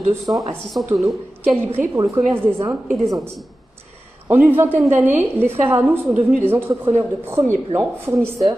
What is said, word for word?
deux cents à six cents tonneaux, calibrés pour le commerce des Indes et des Antilles. En une vingtaine d'années, les frères Arnoult sont devenus des entrepreneurs de premier plan, fournisseurs